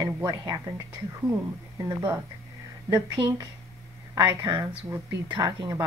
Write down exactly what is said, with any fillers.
and what happened to whom in the book. The pink icons will be talking about